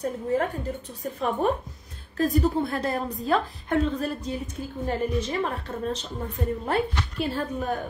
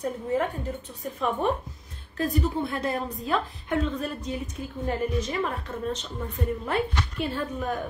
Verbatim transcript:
البويره كنديروا التوصي الفابور. كنزيدو لكم هدايا رمزيه. حاولوا الغزالات ديالي تكليكونا على لي جيم، راه قربنا ان شاء الله نساليو اللايف. كاين هاد